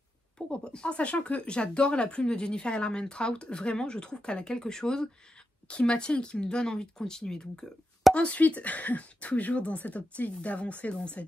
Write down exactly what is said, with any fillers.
Pourquoi pas? En sachant que j'adore la plume de Jennifer Ellermann-Trout, vraiment je trouve qu'elle a quelque chose qui m'attire et qui me donne envie de continuer. Donc euh... ensuite, toujours dans cette optique d'avancer dans cette